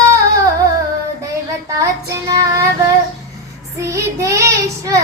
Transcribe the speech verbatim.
दैवताचे नाव Siddheshwar.